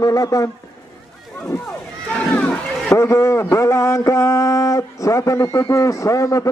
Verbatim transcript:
delapan. Bagi bola angkat siapa yang dituju? Saya